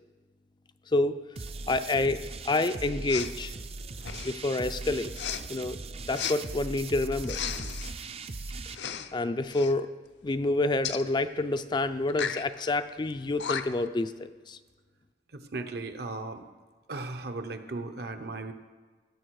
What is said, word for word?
So I I, I engage before I escalate. You know, that's what one need to remember. And before we move ahead, I would like to understand what is exactly you think about these things. Definitely, uh, I would like to add my